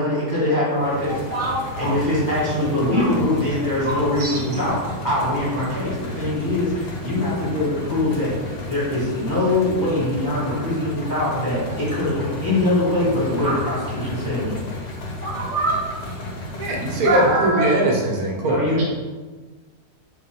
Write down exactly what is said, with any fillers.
It could have happened like that. And if it's actually believable, then there's no reason to doubt. I'll be in my case. The thing is, you have to be able to prove that there is no way beyond a reasonable doubt that it could have been any other way but the way the prosecution said it. Yeah, you still got to prove your innocence in court.